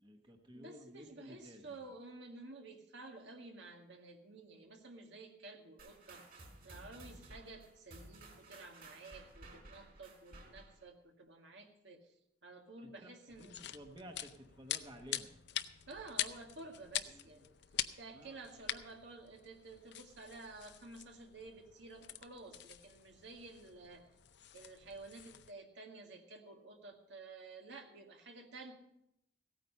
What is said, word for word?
بس الكطيور مش جدا باحسه هادي. هم إن هم بيتفاعلوا أوي مع البني آدمين، يعني مثلًا مش زي الكلب والقطة، لو عاوز حاجة تسليك وتلعب معاك وتتنطط وتنكفك وتبقى معاك في على طول، انت باحس إن انت بتربيها عشان تتفرج عليها. آه هو فرجة بس يعني، اه. تأكلها تشربها تقعد ت- ت- تبص عليها خمستاشر دقايق بكتير وخلاص، لكن مش زي ال- الحيوانات الت- التانية زي الكلب والقطط، آه، لا بيبقى حاجة تانية.